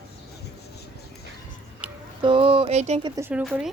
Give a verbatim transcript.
তো এই ট্যাঙ্কেতে শুরু করি।